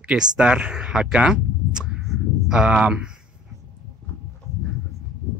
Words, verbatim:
que estar acá. Uh,